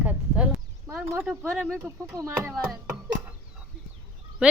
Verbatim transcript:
ખાતું ચાલો મારું મોટું ભરે મેં કો ફૂફો મારે મારે